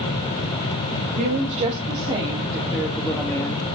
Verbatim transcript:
Feeling's just the same, declared the little man.